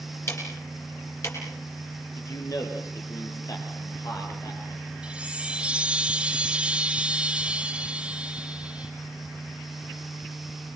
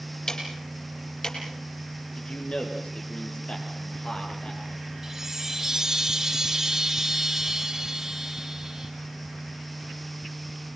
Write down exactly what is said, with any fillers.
Did you know that the green speck behind that?